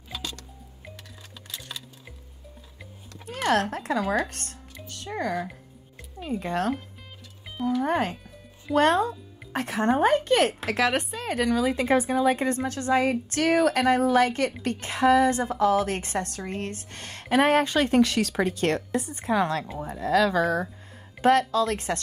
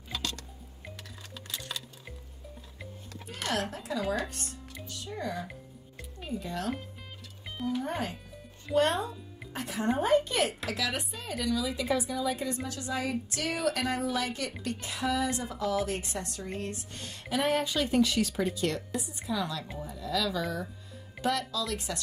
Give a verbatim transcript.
Yeah, that kind of works. Sure. There you go. All right. Well, I kind of like it. I gotta say, I didn't really think I was gonna like it as much as I do, and I like it because of all the accessories, and I actually think she's pretty cute. This is kind of like whatever, but all the accessories